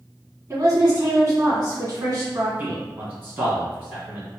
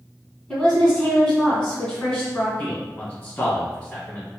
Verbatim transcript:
It was Miss Taylor's loss which first brought the... Hey, want to stall it for just after a minute.